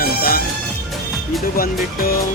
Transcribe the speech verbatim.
ಅಂತ. ಇದು ಬಂದ್ಬಿಟ್ಟು